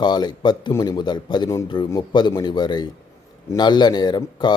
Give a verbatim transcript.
காலை பத்து மணி முதல் பதினொன்று முப்பது மணி வரை. நல்ல நேரம்